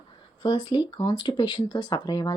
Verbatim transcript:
firstly కాన్స్టిపేషన్తో suffer అయ్యే